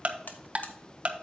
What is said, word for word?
(no speech)